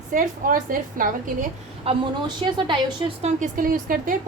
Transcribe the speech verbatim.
सिर्फ और सिर्फ फ्लावर के लिए। अब मोनोशियस और डायोशियस तो हम किसके लिए यूज़ करते हैं?